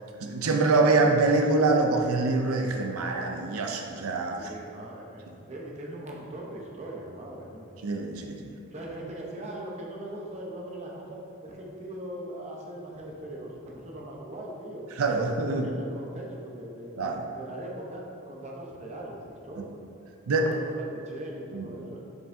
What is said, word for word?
Siempre lo veía en película, lo cogí el libro y dije, maravilloso, o sea, Ah, sí. Tiene, tiene un montón de historias, madre mía. sí, sí, sí. Entonces hay gente que dice, ah, lo que no me gusta del nombre de las cosas es que el tío hace demasiadas historias. Pero eso es lo más guay, tío. Claro, Está en el contexto de, de- claro. de la época, con datos reales, históricos. No De, con cosas cliché ni todo eso.